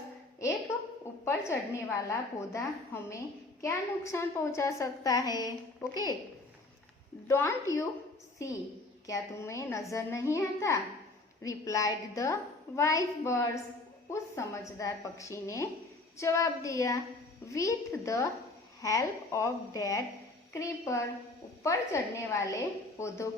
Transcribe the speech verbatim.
एक ऊपर चढ़ने वाला पौधा हमें क्या नुकसान पहुंचा सकता है? ओके, डोंट यू सी, क्या तुम्हें नजर नहीं आता? रिप्लाइड द वाइज बर्ड्स, उस समझदार पक्षी ने जवाब दिया। With the help of that creeper, ऊपर चढ़ने वाले पौधों